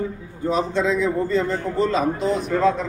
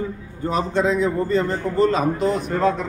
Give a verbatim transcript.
जो हम करेंगे वो भी हमें कबूल, हम तो सेवा कर